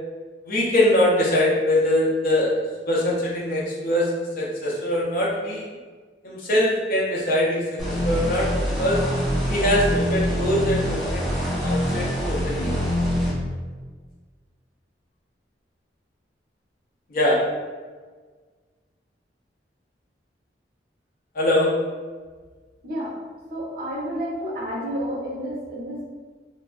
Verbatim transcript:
we cannot decide whether the person sitting next to us is successful or not. He himself can decide he's successful or not because he has different goals and different mindset totally. Yeah. Hello. Yeah, so I would like to add here in this in this